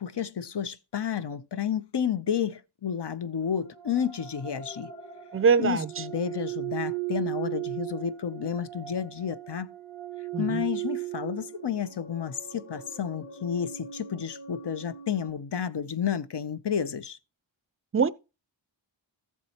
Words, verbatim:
Porque as pessoas param para entender o lado do outro antes de reagir. Isso Verdade. deve ajudar até na hora de resolver problemas do dia a dia, tá? Uhum. Mas me fala, você conhece alguma situação em que esse tipo de escuta já tenha mudado a dinâmica em empresas? Muito